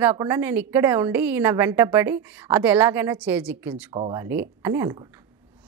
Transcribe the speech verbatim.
కాకుండా నేను ఇక్కడే ఉండి ఈయన వెంటపడి అది ఎలాగైనా చేజిక్కించుకోవాలి అని అనుకున్నాను.